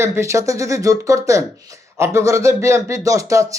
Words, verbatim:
বিএনপির সাথে যদি জোট করতেন, আপনাদের যে বিএনপি দশটা